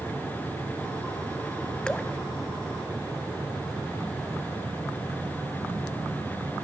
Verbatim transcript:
(no speech)